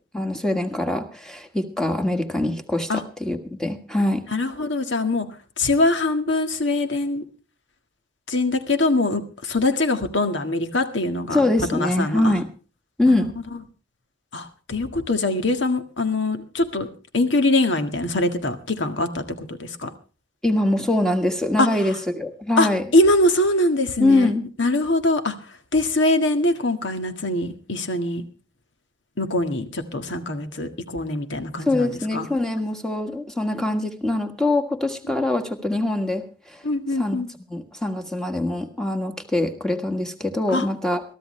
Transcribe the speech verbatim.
あのスウェーデンから一家アメリカに引っ越したっあ、ていうので、はい。なるほど。じゃあもう血は半分スウェーデン人だけど、もう育ちがほとんどアメリカっていうのそうがパトナですね。さんの。あ、はい。うん。なるほど。あ、っていうことじゃあ、ゆりえさんも、あの、ちょっと遠距離恋愛みたいなのされてた期間があったってことですか？今もそうなんです。長いであ、すよ。はあ、い。今もそうなんですね。うん。なるほど。あ、で、スウェーデンで今回夏に一緒に向こうにちょっとさんかげつ行こうねみたいな感じなんそうですね。去ですか？年もそう、そんな感じなのと、今年からはちょっと日本でうんうんうさんがつん。もさんがつまでもあの来てくれたんですけど、まあ、た